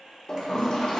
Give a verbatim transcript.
from